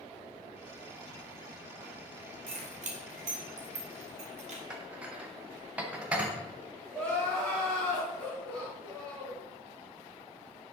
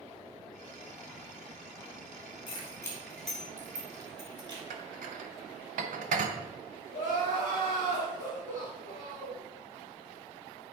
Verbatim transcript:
(no speech)